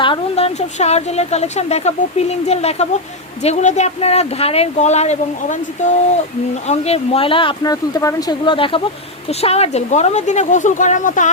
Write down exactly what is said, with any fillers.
দারুণ দারুণ সব শাওয়ার জেলের কালেকশন দেখাবো, পিলিং জেল দেখাবো, যেগুলোতে আপনারা ঘাড়ের, গলার এবং অবাঞ্ছিত অঙ্গের ময়লা আপনারা তুলতে পারবেন, সেগুলো দেখাবো। তো শাওয়ার জেল গরমের দিনে গোসল করার মতো